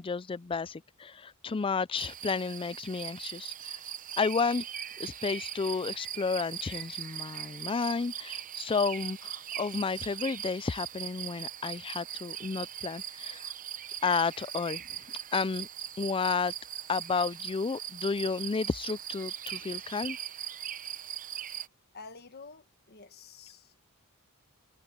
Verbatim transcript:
just the basic. Too much planning makes me anxious. I want space to explore and change my mind. Some of my favorite days happening when I had to not plan at all. Um, what about you? Do you need structure to feel calm? A little, yes.